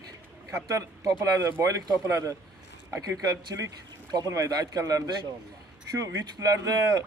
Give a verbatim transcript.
kaptar topiladi, boylik topiladi. Haqiqatchilik topilmaydi aytganlaridek. Shu YouTube'larda